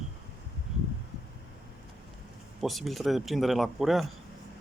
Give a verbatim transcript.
Posibilitate de prindere la curea.